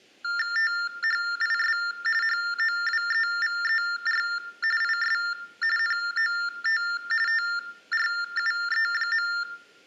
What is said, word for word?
(no speech)